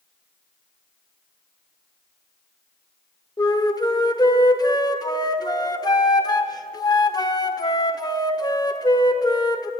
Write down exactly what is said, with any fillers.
(no speech)